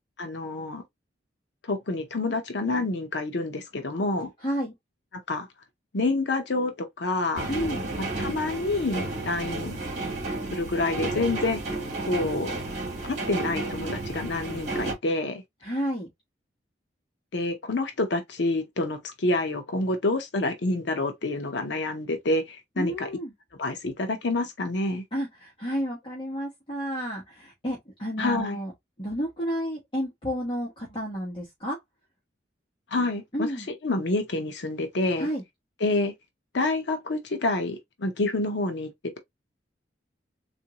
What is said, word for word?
あの、特に友達が何人かいるんですけども、はい。なんか、年賀状とか、うん。ま、たまに ライン するぐらいで、全然こう、会ってない友達が何人かいてはい。で、この人たちとの付き合いを今後どうしたらいいんだろうっていうのが悩んでて、うー何かいいん。アドバイスいただけますかね？あ、はい、わかりました。え、あはい。の、どのくらい遠方の方なんですか？はい。うん。私、今三重県に住んでて、はい。で、大学時代、ま、岐阜の方に行ってて